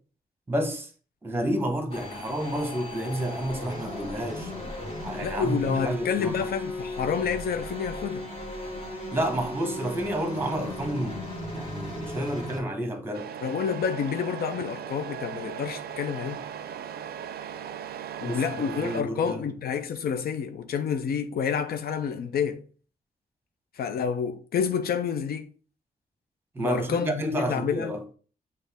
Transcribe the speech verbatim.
بس غريبه برضه يعني، حرام برضه لعيب زي محمد صلاح ما ياخدهاش، على لا، عم ولو بيلعب هتتكلم بقى فاهم، حرام لعيب زي رافينيا ياخدها. لا ما هو بص، رافينيا برضه عمل ارقام يعني مش هنقدر نتكلم عليها بجد. انا بقول لك بقى ديمبلي برضه عامل ارقام انت ما تقدرش تتكلم عليه. بص ولا وغير الارقام انت هيكسب ثلاثيه وتشامبيونز ليج وهيلعب كاس عالم للانديه. فلو كسبوا تشامبيونز ليج ما بارقام بشجع انتر ديمبلي اللي عشان كده عاملها. بقى.